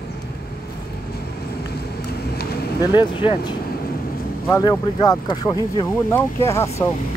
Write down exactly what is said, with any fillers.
Beleza, gente? Valeu, obrigado. Cachorrinho de rua não quer ração.